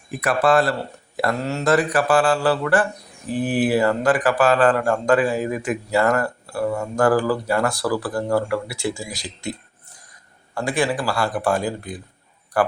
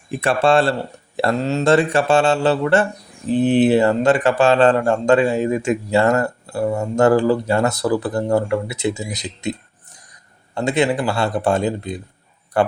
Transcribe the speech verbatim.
ఈ కపాలము అందరి కపాలాల్లో కూడా ఈ అందరి కపాలాలను అందరి ఏదైతే జ్ఞాన అందరిలో జ్ఞానస్వరూపకంగా ఉన్నటువంటి చైతన్య శక్తి, అందుకే ఆయనకి మహాకపాలి అని పేరు.